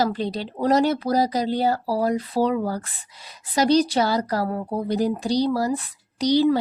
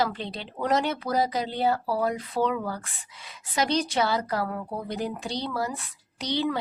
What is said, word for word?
completed. उन्होंने पूरा कर लिया all four works, सभी चार कामों को within three months, तीन